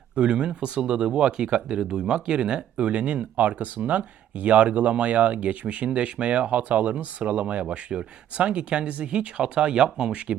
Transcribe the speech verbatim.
Ölümün fısıldadığı bu hakikatleri duymak yerine ölenin arkasından yargılamaya, geçmişini deşmeye, hatalarını sıralamaya başlıyor. Sanki kendisi hiç hata yapmamış gibi